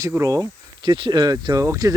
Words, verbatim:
식으로 제, 어, 저 억제